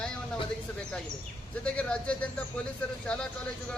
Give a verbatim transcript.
ನ್ಯಾಯವನ್ನು ಒದಗಿಸಬೇಕಾಗಿದೆ. ಜೊತೆಗೆ ರಾಜ್ಯಾದ್ಯಂತ ಪೊಲೀಸರು ಶಾಲಾ ಕಾಲೇಜುಗಳ